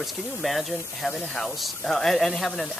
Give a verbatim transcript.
Can you imagine having a house uh, and, and having an